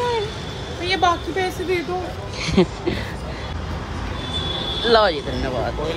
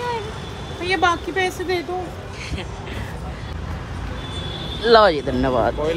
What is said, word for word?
ये बाकी पैसे दे दो। लो जी, धन्यवाद।